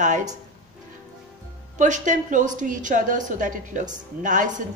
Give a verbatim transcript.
sides. Push them close to each other so that it looks nice and